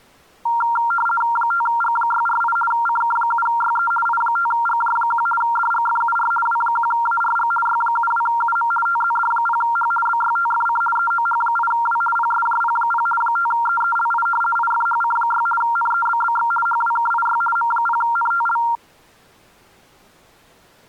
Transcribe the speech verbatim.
(no speech)